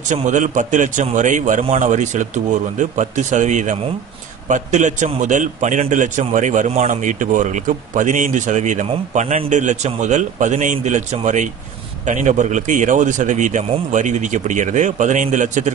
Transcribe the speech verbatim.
லட்சம் முதல் பத்து லட்சம் வரை வருமான வரி செலுத்துவோர் வந்து பத்து சதவீதமும், பத்து லட்சம் முதல் பனிரெண்டு லட்சம் வரை வருமானம் ஈட்டுபவர்களுக்கு பதினைந்து சதவீதமும், பன்னெண்டு லட்சம் முதல் பதினைந்து லட்சம் வரை தனிநபர்களுக்கு இருபது சதவீதமும் வரி விதிக்கப்படுகிறது. பதினைந்து லட்சத்திற்கு